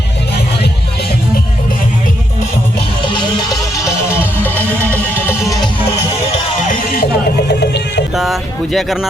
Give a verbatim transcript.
आता पूजा करणार